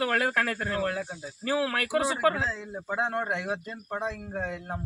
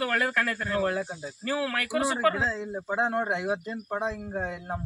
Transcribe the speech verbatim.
ಒಳ್ಳೇದ್ ಕಂಡೈತ್ರಿ ಒಳ್ಳೆ ಕಂಡೈತಿ ನೀವು ಮೈಕ್ರೋ ಸೂಪರ್ ಇಲ್ಲ ಪಡ ನೋಡ್ರಿ ಐವತ್ತು ದಿನ ಪಡ ಹಿಂಗ ನಮ್